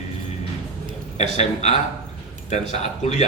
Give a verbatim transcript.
S M A dan saat kuliah.